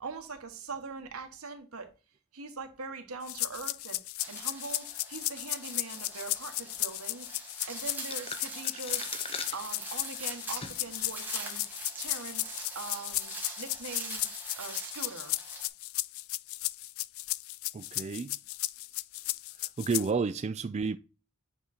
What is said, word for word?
almost like a southern accent, but he's like very down to earth and, and humble. He's the handyman of their apartment building. And then there's Khadijah's um, on-again, off-again boyfriend, Terrence, um, nicknamed uh, Scooter. Okay. Okay, well, it seems to be